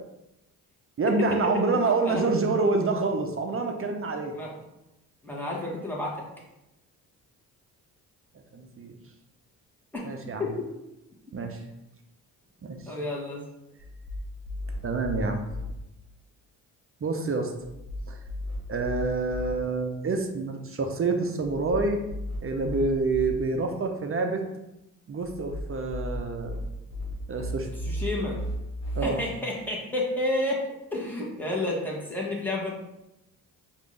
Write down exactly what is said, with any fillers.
يا ابني احنا عمرنا ما قلنا جورج اورويل ده خالص، عمرنا ما اتكلمنا عليه. ما, ما انا عارف، انا كنت ببعتك يا خنزير. ماشي يا عم، ماشي ماشي. طب يلا تمام يا عم. بص يا اسطى، آه اسم شخصية الساموراي اللي بي... بيرافقك في لعبة جوست اوف تسوشيما. يلا انت بتسألني في لعبة